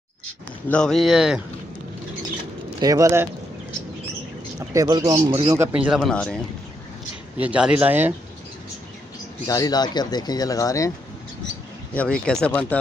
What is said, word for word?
लो भी ये टेबल है। अब टेबल को हम मुर्गियों का पिंजरा बना रहे हैं। ये जाली लाए हैं, जाली ला के अब देखें ये लगा रहे हैं। ये अभी कैसे बनता है